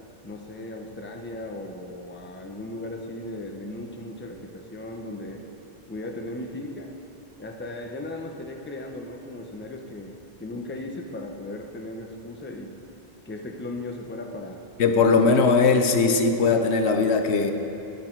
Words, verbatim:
no sé, Australia o a algún lugar así de, de mucha, mucha vegetación donde pudiera tener mi finca. Hasta ya nada más estaría creando, ¿no?, como escenarios que, que nunca hice para poder tener una excusa y que este clon mío se fuera para... Que por lo menos él sí, sí pueda tener la vida que,